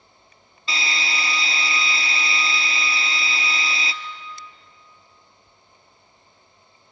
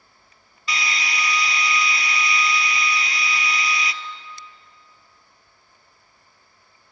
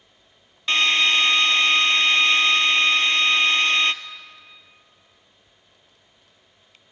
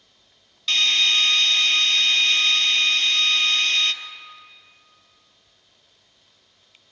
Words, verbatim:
(no speech)